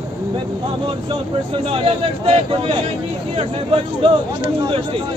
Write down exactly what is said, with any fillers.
Me të pamorë zonë personale, me për me, me bët qdo që mund është ti.